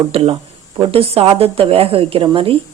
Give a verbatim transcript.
போட்டுடலாம். போட்டு சாதத்தை வேக வைக்கிற மாதிரி